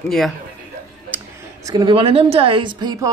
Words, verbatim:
Yeah. It's going to be one of them days, people.